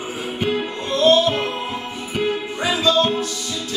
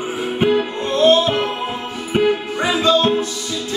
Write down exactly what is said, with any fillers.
(no speech)